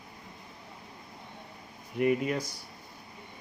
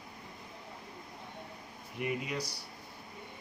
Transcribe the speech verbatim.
radius